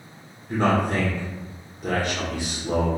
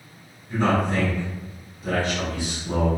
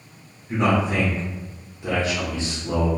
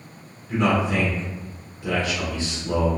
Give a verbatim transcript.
Do not think that I shall be slow